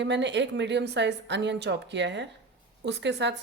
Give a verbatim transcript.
मैंने एक medium size onion chop किया है, उसके साथ